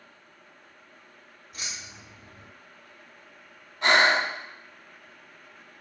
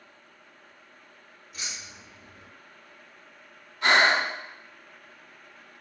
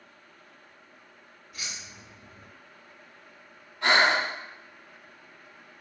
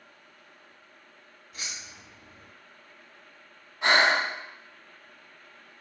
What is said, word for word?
(no speech)